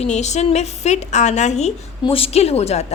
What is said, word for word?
में फिट आना ही मुश्किल हो जाता है।